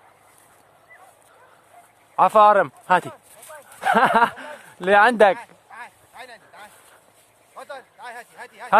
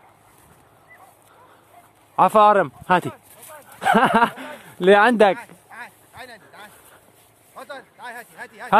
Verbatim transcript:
عفارم هاتي. اللي عندك. تعال تعال هاتي هاتي هاتي.